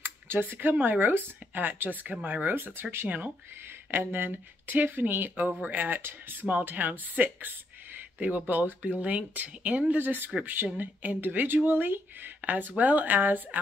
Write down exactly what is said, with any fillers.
Jessica Myros at Jessica Myros, that's her channel, and then Tiffany over at Small Town Six. They will both be linked in the description individually as well as